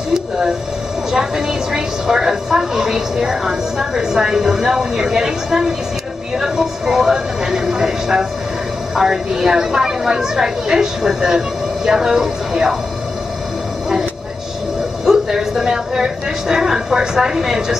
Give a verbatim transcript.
To the Japanese reefs or Osaki reefs here on starboard side. You'll know when you're getting to them when you see the beautiful school of tenon fish. Those are the uh, black and white striped fish with the yellow tail. And ooh, there's the male parrotfish there on port side. You may have just